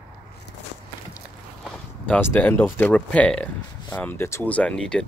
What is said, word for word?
That's the end of the repair. Um, the tools are needed